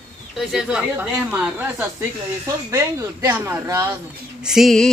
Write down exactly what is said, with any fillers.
Estoy sensual. Desmarrado, así que eso vengo desmarrado. Sí.